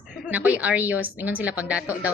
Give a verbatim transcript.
Nakoy Arios, ningon sila pagdato daw